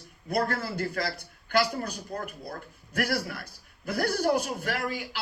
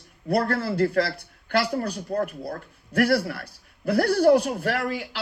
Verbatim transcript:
working on defects, customer support work. This is nice. But this is also very